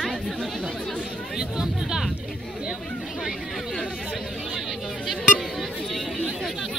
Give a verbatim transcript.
Лицом туда.